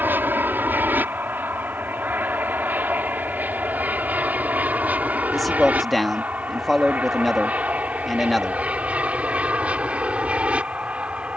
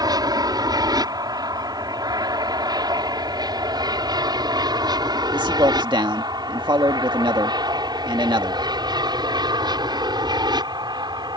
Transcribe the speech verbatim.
The seagull was down, and followed with another, and another.